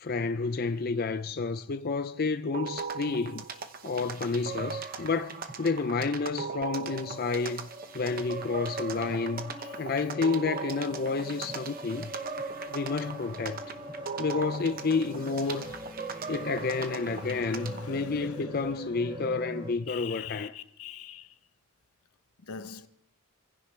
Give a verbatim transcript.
friend who gently guides us because they don't scream or punish us, but they remind us from inside when we cross a line. And I think that inner voice is something we must protect because if we ignore it again and again, maybe it becomes weaker and weaker over time. That's